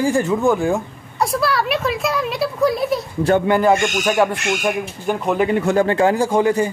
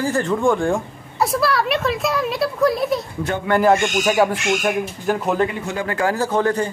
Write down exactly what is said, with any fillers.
से झूठ बोल रहे हो? सुबह आपने खोले थे, हमने कब खोले थे? जब मैंने आके पूछा कि आपने स्कूल से किचन खोले कि नहीं खोले, आपने कहा नहीं था खोले थे।